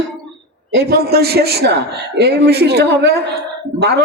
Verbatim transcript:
এই পর্যন্ত শেষ না, এই মিছিলটা হবে বারো